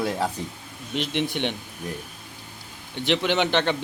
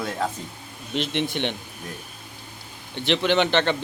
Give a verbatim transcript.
আছি। বিশ দিন ছিলেন। যে পরিমাণ টাকা